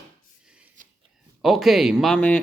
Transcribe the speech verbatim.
Ok, mamy